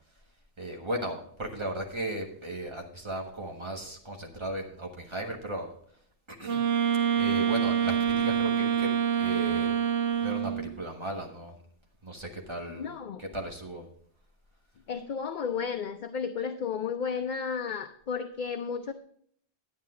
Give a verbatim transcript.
Eh, bueno, porque la verdad que eh, antes estaba como más concentrado en Oppenheimer, pero eh, bueno, las críticas creo que vi que eh, no era una película mala, ¿no? No sé qué tal, qué No, tal estuvo. estuvo muy buena, esa película estuvo muy buena porque mucho